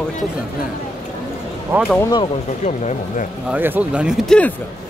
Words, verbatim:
一つなんですね。あなた女の子にしか興味ないもんね。あ、いや、そうで何を言ってるんですか。